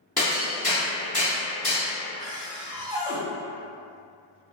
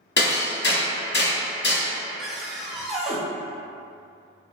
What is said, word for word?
(no speech)